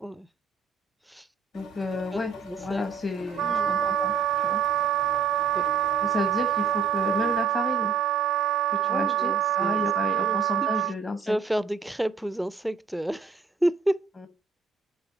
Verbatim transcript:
Ouais. Donc heu, Ouais, ouais, c'est ça. voilà, c'est je comprends pas, tu vois? Ouais. Donc ça veut dire qu'il faut que même la farine que tu vas Ouais, acheter, non, c'est pareil, il y aura un c'est pourcentage de Ça va d'insectes. faire des crêpes aux insectes, heu. Mmh.